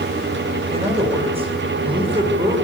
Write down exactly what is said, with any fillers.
In other words, move the book